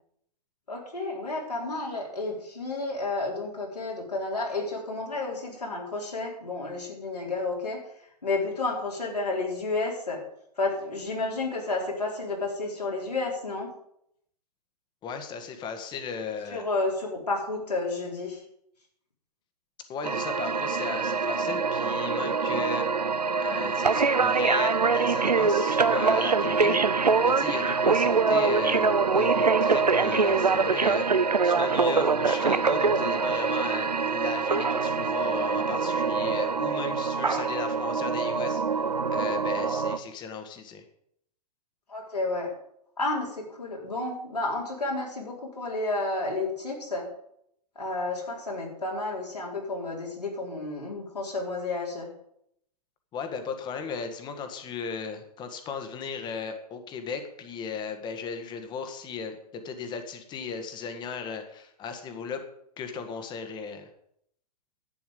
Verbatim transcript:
OK, ouais, pas mal. Et puis, euh, donc, OK, donc Canada. Et tu recommanderais aussi de faire un crochet, bon, les chutes du Niagara, OK, mais plutôt un crochet vers les U S. Enfin, j'imagine que c'est assez facile de passer sur les U S, non? Ouais, c'est assez facile. euh, Sur, euh, sur, par route, euh, je dis. Ouais, c'est ça, par contre, c'est assez facile. Puis même que, euh, tu sais, Okay, sur Ronnie, I'm billet, ready to sincèrement, si start motion euh, station tu forward. sais, il y a deux We will possibilités. let you know when we think that the emptying is out of the truck so you can Soit relax a little bit billet ou with it. justement, Okay. tu sais, dépendamment de la ville que tu veux voir en particulier, euh, ou même si tu veux saler la frontière des U S, euh, ben c'est c'est excellent aussi, tu sais. OK, ouais. Ah, mais c'est cool. Bon, ben, en tout cas, merci beaucoup pour les, euh, les tips. Euh, je crois que ça m'aide pas mal aussi un peu pour me décider pour mon, mon prochain voyage. Ouais, ben pas de problème. Euh, dis-moi quand tu euh, quand tu penses venir euh, au Québec, puis euh, ben je, vais je vais te voir si euh, y a peut-être des activités euh, saisonnières euh, à ce niveau-là que je te conseillerais.